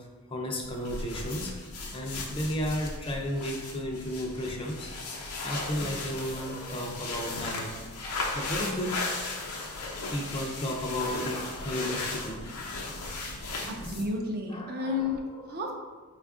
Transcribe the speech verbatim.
honest conversations. And today we are driving deep into nutrition. I feel like everyone talk about diet, but very good people talk about it realistically. Absolutely. And how